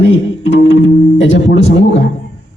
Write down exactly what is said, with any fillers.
याच्या पुढे सांगू का?